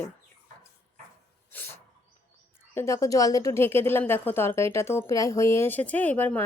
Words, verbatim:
তো দেখো জল দিয়ে একটু ঢেকে দিলাম। দেখো তরকারিটা তো প্রায় হয়ে এসেছে। এবার